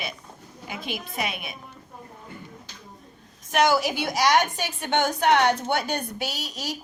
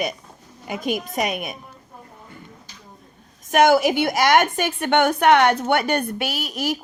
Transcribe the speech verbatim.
it. I keep saying it. So if you add six to both sides, what does B equal?